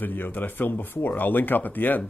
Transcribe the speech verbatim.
video that I filmed before. I'll link up at the end.